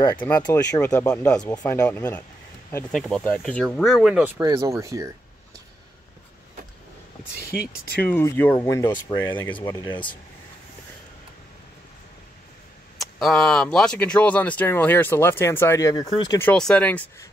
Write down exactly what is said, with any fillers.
Correct. I'm not totally sure what that button does. We'll find out in a minute. I had to think about that because your rear window spray is over here. It's heat to your window spray, I think is what it is. Um, lots of controls on the steering wheel here. So left-hand side, you have your cruise control settings.